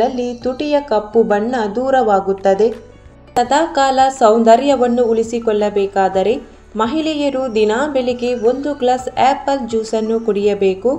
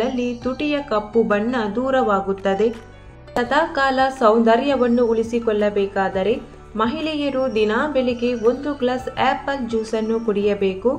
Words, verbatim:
ತುಟಿಯ ಕಪ್ಪು ಬಣ್ಣ ದೂರವಾಗುತ್ತದೆ. ಸದಾಕಾಲ ಸೌಂದರ್ಯವನ್ನು ಉಳಿಸಿಕೊಳ್ಳಬೇಕಾದರೆ ಮಹಿಳೆಯರು ದಿನಾ ಬೆಳಿಗ್ಗೆ ಒಂದು ಗ್ಲಾಸ್ ಆಪಲ್ ಜ್ಯೂಸನ್ನು ಕುಡಿಯಬೇಕು.